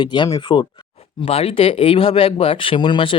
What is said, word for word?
ইতি আমি ফ্রুট বাড়িতে এইভাবে একবার শিমুল মাছের